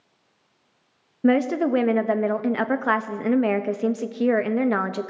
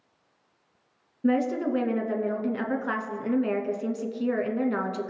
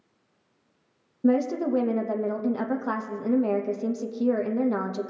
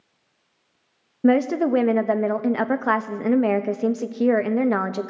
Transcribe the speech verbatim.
Most of the women of the middle and upper classes in America seem secure in their knowledge of